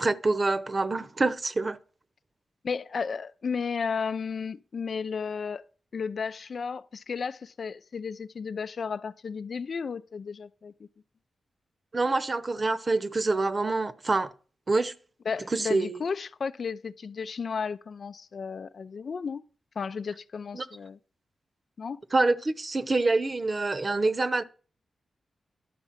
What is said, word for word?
prête pour, heu, pour un bachelor, tu vois? Mais, heu, mais, hem, mais le le bachelor parce que là, ce serait c'est des études de bachelor à partir du début ou tu as déjà fait quelque chose? Non, moi, j'ai encore rien fait, du coup, ça va vraiment enfin, ouais, je Bah du coup, bah, du c'est coup, je crois que les études de chinois, elles commencent, heu, à zéro, non? Enfin, je veux dire, tu commences, non, heu, non? enfin, le truc, c'est qu'il y a eu une, heu, un examen